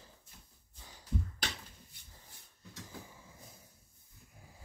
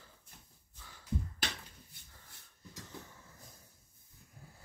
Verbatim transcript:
(no speech)